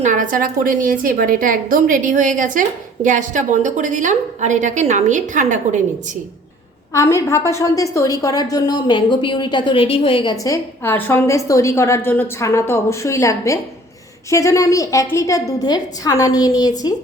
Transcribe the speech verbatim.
নাড়াচাড়া করে নিয়েছি। এবার এটা একদম রেডি হয়ে গেছে। গ্যাসটা বন্ধ করে দিলাম আর এটাকে নামিয়ে ঠান্ডা করে নিচ্ছি। আমের ভাপা সন্দেশ তৈরি করার জন্য ম্যাঙ্গো পিউরিটা তো রেডি হয়ে গেছে, আর সন্দেশ তৈরি করার জন্য ছানা তো অবশ্যই লাগবে। সেজন্য আমি এক লিটার দুধের ছানা নিয়ে নিয়েছি।